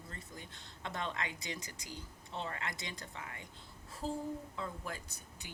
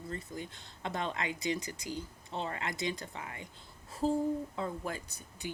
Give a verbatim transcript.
briefly about identity or identify. Who or what do